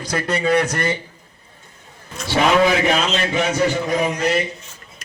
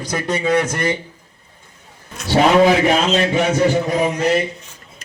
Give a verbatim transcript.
Setting వేసి స్వామివారికి online transaction కూడా ఉంది.